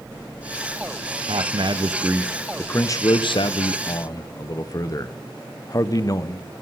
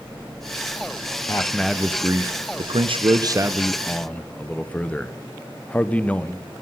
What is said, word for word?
Half mad with grief, the prince rode sadly on a little further, hardly knowing